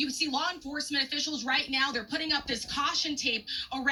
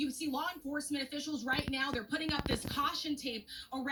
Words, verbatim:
You see law enforcement officials right now, they're putting up this caution tape around